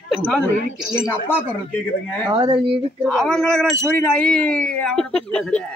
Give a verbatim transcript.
எங்க அப்பா குரல் கேக்குதுங்க. அவங்களுக்கு சொல்லி நாய் அவனை பத்தி பேசுறேன்.